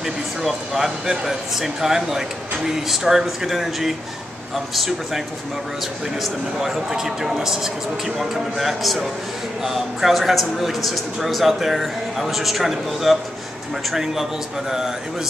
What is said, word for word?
Maybe threw off the vibe a bit, but at the same time, like, we started with good energy. I'm super thankful for Melrose for putting us in the middle. I hope they keep doing this because we'll keep on coming back. So um, Krauser had some really consistent throws out there. I was just trying to build up to my training levels, but uh, it was